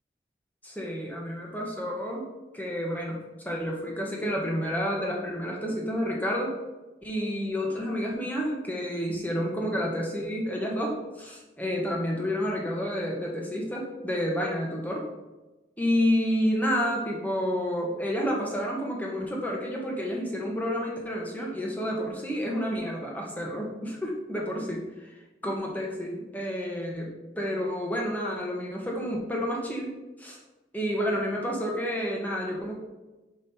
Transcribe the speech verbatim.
Sí, a mí me pasó que, bueno, o sea, yo fui casi que la primera de las primeras tesitas de Ricardo y otras amigas mías que hicieron como que la tesis, ellas dos, eh, también tuvieron a Ricardo de, de tesista, de vaina, de tutor. Y nada, tipo, ellas la pasaron como que mucho peor que yo porque ellas hicieron un programa de intervención y eso de por sí es una mierda hacerlo, de por sí, como tesis. Eh, pero bueno, nada, lo mío fue como un pelo más chill. Y bueno, a mí me pasó que nada, yo como